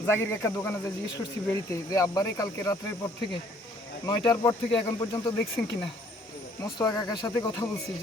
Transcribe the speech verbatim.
জাকির কাকার দোকানে যে জিজ্ঞেস করছি বেরিতে যে আব্বারে কালকে রাত্রের পর থেকে নয়টার পর থেকে এখন পর্যন্ত দেখছেন কিনা। মোস্তফা কাকার সাথে কথা বলছি।